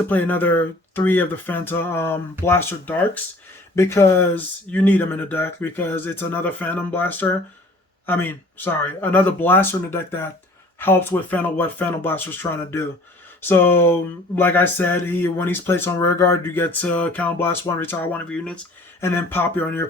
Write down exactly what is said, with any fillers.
to play another three of the Phantom um, Blaster Darks, because you need them in the deck, because it's another Phantom Blaster. I mean, sorry, another Blaster in the deck that helps with Phantom, what Phantom Blaster is trying to do. So, like I said, he when he's placed on rear guard, you get to counter blast one, retire one of your units, and then pop your on your